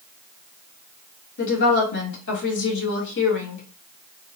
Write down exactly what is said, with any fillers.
The development of residual hearing.